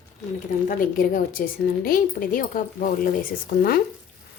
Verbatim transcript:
మనకి ఇదంతా దగ్గరగా వచ్చేసిందండి. ఇప్పుడు ఇది ఒక బౌల్లో వేసేసుకుందాం.